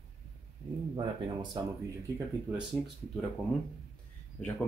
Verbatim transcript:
E vale a pena mostrar no vídeo aqui que a pintura é simples, pintura comum. Eu já